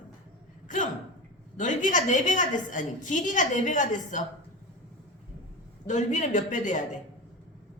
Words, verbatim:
그럼 넓이가 네 배가 됐어. 아니 길이가 네 배가 됐어. 넓이는 몇 배 돼야 돼?